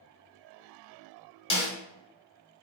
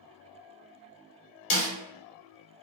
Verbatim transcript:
(no speech)